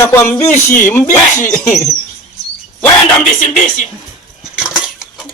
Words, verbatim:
Kwa mbishi, mbishi. Wewe ndo mbishi mbishi.